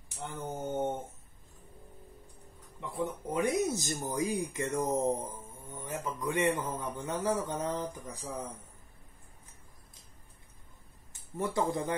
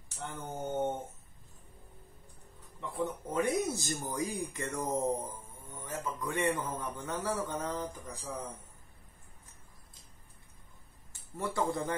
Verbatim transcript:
あのー、まあこのオレンジもいいけどやっぱグレーの方が無難なのかなとかさ、思ったことない